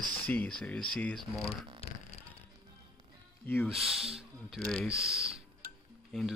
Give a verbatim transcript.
C, Series C is more use in today's